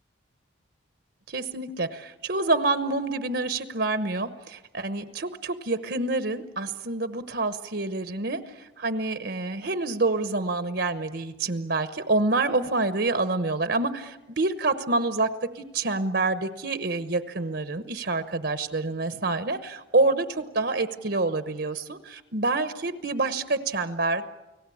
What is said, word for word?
Kesinlikle. Çoğu zaman mum dibine ışık vermiyor. Hani, çok çok yakınların aslında bu tavsiyelerini, hani, eee, henüz doğru zamanı gelmediği için belki onlar o faydayı alamıyorlar ama bir katman uzaktaki çemberdeki, eee, yakınların, iş arkadaşların vs. orada çok daha etkili olabiliyorsun. Belki bir başka çember